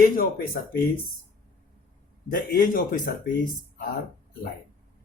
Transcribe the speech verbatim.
Edge of a surface, the edge of a surface are line.